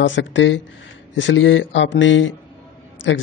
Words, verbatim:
आ सकते, इसलिए आपने